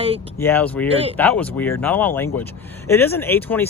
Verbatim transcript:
Like, yeah, it was weird. It, that was weird. Not a lot of language. It is an A twenty-seven